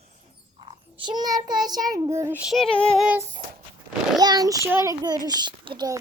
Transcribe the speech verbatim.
Şimdi arkadaşlar görüşürüz. Yani şöyle görüştürelim.